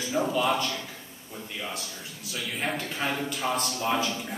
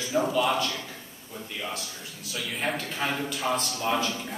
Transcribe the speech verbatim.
There's no logic with the Oscars, and so you have to kind of toss logic out.